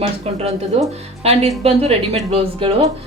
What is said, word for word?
ಮಾಡಿಸ್ಕೊಂಡಿರೋಂಥದ್ದು. And ಇದು ಬಂದು readymade ಬ್ಲೌಸ್ಗಳು.